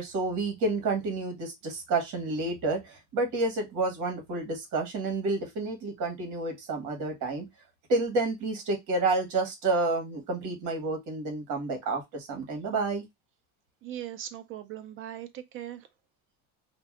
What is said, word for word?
So we can continue this discussion later. But yes, it was wonderful discussion, and we'll definitely continue it some other time. Till then, please take care. I'll just um complete my work and then come back after some time. Bye bye. Yes, no problem. Bye. Take care.